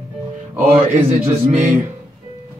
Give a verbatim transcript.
Or is it just me?